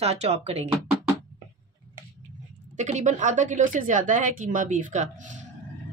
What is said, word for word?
साथ चॉप करेंगे। तकरीबन आधा किलो से ज़्यादा है कीमा बीफ का।